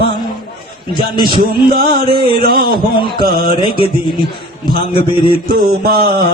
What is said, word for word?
জানি সুন্দরের অহংকার একদিন ভাঙবে রে তোমার।